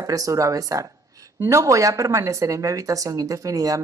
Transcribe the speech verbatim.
apresuró a besar. No voy a permanecer en mi habitación indefinidamente.